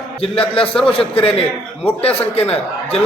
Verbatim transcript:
जिल्ह्यातल्या सर्व शेतकऱ्यांनी मोठ्या संख्येनं